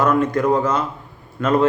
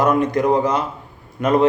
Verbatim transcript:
ద్వారాన్ని తెరవగా నలభై